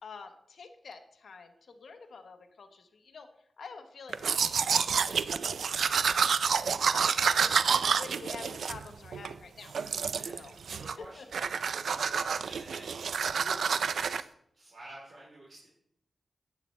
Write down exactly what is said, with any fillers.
um, take that time to learn about other cultures. We, you know, I have a feeling when we have the problems we're having right now. You know. Flat out trying to extend.